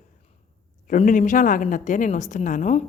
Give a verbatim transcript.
రెండు నిమిషాలు ఆగండి అత్తయ్య, నేను వస్తున్నాను.